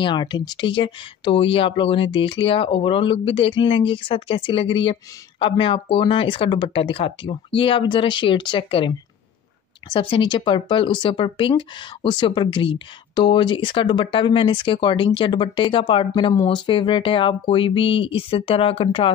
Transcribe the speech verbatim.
आठ इंच, ठीक है। तो ये आप लोगों ने देख लिया, ओवरऑल लुक भी देख लेंगे के साथ कैसी लग रही है। अब मैं आपको ना इसका दुपट्टा दिखाती हूँ। ये आप ज़रा शेड चेक करें, सबसे नीचे पर्पल, उससे ऊपर पिंक, उससे ऊपर ग्रीन। तो जी इसका दुपट्टा भी मैंने इसके अकॉर्डिंग किया। दुपट्टे का पार्ट मेरा मोस्ट फेवरेट है। आप कोई भी इस तरह कंट्रास्ट